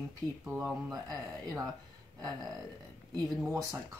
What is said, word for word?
people on, uh, you know, uh, even more psychotic.